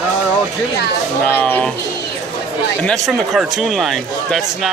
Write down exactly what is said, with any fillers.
No, and that's from the cartoon line. That's not.